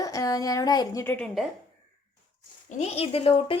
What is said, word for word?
ഞാനിവിടെ അരിഞ്ഞിട്ടിട്ടുണ്ട്. ഇനി ഇതിലോട്ട്